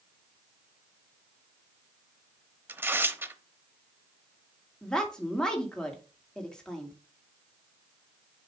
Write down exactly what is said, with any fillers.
That's mighty good, it exclaimed.